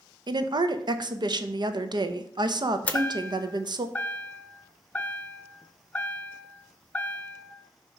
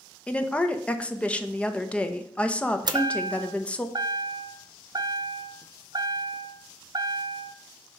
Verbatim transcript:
In an art exhibition the other day, I saw a painting that had been sold